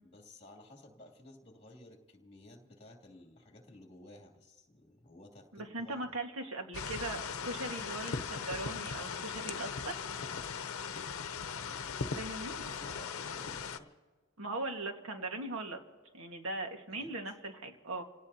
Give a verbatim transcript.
بس على حسب بقى، في ناس بتغير الكميات بتاعت الحاجات اللي جواها، بس هو بس ترتيبته انت ما واحدة. اكلتش قبل كده كشري اللي هو الاسكندراني او الكشري الاصفر؟ فاهمني؟ ما هو الاسكندراني هو الاصفر، يعني ده اسمين لنفس الحاجه. اه